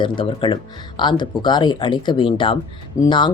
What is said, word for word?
சேர்ந்தவர்களும் அந்த புகாரை அளிக்க வேண்டாம், நாங்கள்